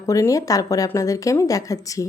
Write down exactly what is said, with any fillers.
করে নিয়ে তারপরে আপনাদেরকে আমি দেখাচ্ছি।